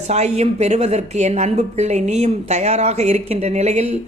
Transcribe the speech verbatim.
சாயும் பெறுவதற்கு என் அன்பு பிள்ளை நீயும் தயாராக இருக்கின்ற நிலையில்